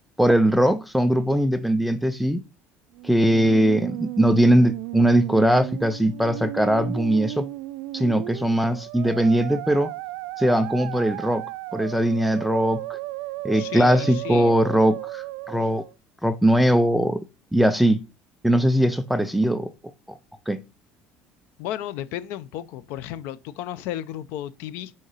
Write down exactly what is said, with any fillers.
Por el rock, son grupos independientes, sí, que no tienen una discográfica así para sacar álbum y eso, sino que son más independientes, pero se van como por el rock, por esa línea de rock eh, Sí, sí. clásico, rock, rock, rock nuevo y así. Yo no sé si eso es parecido o, o- o qué. Bueno, depende un poco. Por ejemplo, ¿tú conoces el grupo T V?